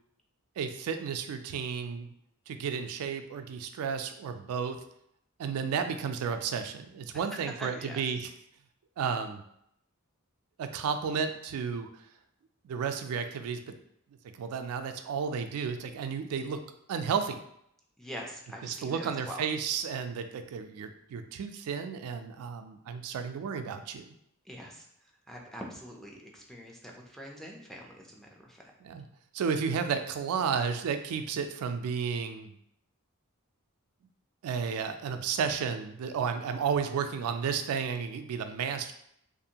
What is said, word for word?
a fitness routine to get in shape or de-stress or both, and then that becomes their obsession. It's one thing for it to Yeah. be um, a complement to the rest of your activities, but it's like, well, that now that's all they do. It's like, and you, they look unhealthy. Yes, I've It's the seen it look on as their well. face, and that that they're, you're you're too thin, and um, I'm starting to worry about you. Yes, I've absolutely experienced that with friends and family, as a matter of fact. Yeah. So if you have that collage, that keeps it from being a uh, an obsession that, oh, I'm I'm always working on this thing. I need to be the master